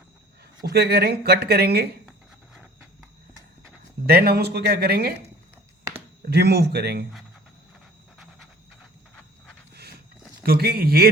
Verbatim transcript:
उसको क्या करेंगे, कट करेंगे, देन हम उसको क्या करेंगे, रिमूव करेंगे, क्योंकि ये